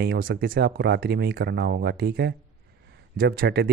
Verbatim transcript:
नहीं हो सकती, इसे आपको रात्रि में ही करना होगा, ठीक है। जब छठे दिन